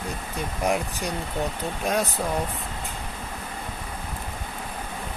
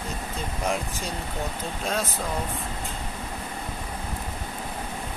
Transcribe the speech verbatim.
দেখতে পাচ্ছেন কতটা সফট।